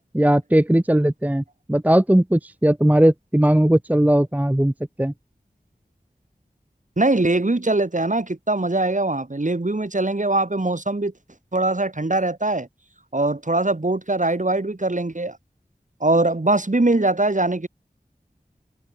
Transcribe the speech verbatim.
या टेकरी चल लेते हैं। बताओ तुम कुछ, या तुम्हारे दिमाग में कुछ चल रहा हो कहाँ घूम सकते हैं। नहीं, लेक व्यू चल लेते हैं ना, कितना मजा आएगा वहां पे। लेक व्यू में चलेंगे, वहां पे मौसम भी थोड़ा सा ठंडा रहता है, और थोड़ा सा बोट का राइड वाइड भी कर लेंगे, और बस भी मिल जाता है जाने के